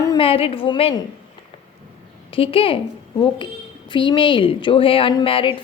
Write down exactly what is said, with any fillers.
unmarried women, ठीक है, वो फीमेल जो है अनमैरिड